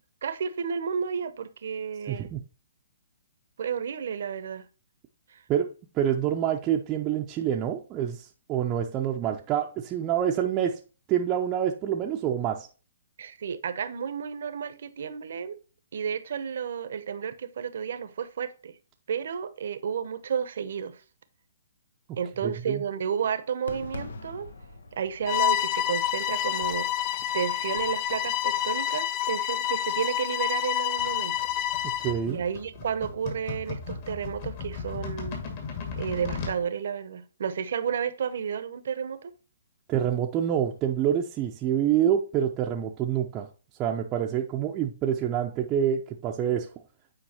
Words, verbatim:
casi el fin del mundo allá porque Sí. fue horrible, la verdad. Pero, pero es normal que tiemble en Chile, ¿no? Es, o no es tan normal. Ca- si una vez al mes tiembla una vez por lo menos o más. Sí, acá es muy, muy normal que tiemble y de hecho lo- el temblor que fue el otro día no fue fuerte, pero eh, hubo muchos seguidos. Ok. Entonces, donde hubo harto movimiento, ahí se habla de que se concentra como tensión en las placas tectónicas, tensión que se tiene que liberar en algún momento. Ok. Y ahí es cuando ocurren estos terremotos que son eh, devastadores, la verdad. No sé si alguna vez tú has vivido algún terremoto. Terremoto no, temblores sí, sí he vivido, pero terremotos nunca. O sea, me parece como impresionante que, que pase eso.